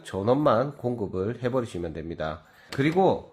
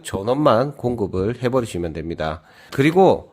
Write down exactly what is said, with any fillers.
천 원만 공급을 해버리시면 됩니다. 그리고